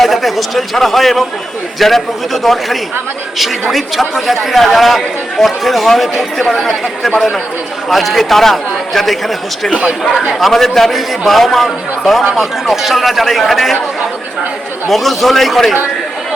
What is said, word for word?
যাতে হোস্টেল ছাড়া হয় এবং যারা প্রকৃত দরকারি সেই গরিব ছাত্রছাত্রীরা যারা অর্থের অভাবে পড়তে পারে না, থাকতে পারে না, আজকে তারা যাতে এখানে হোস্টেল পায়। আমাদের দাবি যে বাম বাম মাকুন অফিসাররা যারা এখানে মগজ ধোলাই করে